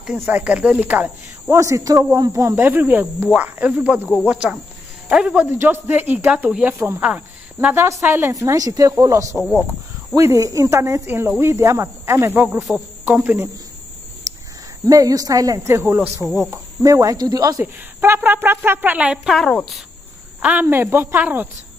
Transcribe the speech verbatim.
things psychedelic. Once he throw one bomb, everywhere, boah, everybody go watch him. Everybody just they eager to hear from her. Now that silence, now she take all us for work with the internet in-law, with the Amebo group of company. May you silent take hold us for work. May why do the also pra pra pra pra pra like parrot. Amebo parrot.